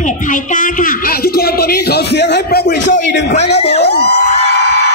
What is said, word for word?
เพจไทยกล้าค่ะทุกคนตอนนี้ขอเสียงให้แป๊บวิโชอีกหนึ่งครั้งครับผม